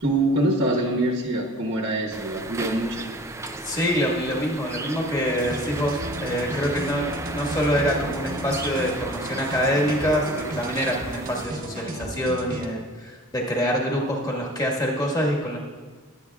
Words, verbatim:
¿Tú cuando estabas en la universidad, cómo era eso? ¿Ha cambiado mucho? Sí, lo, lo mismo, lo mismo que decís vos. Eh, creo que no, no solo era como un espacio de formación académica, sino que también era un espacio de socialización y de, de crear grupos con los que hacer cosas y con los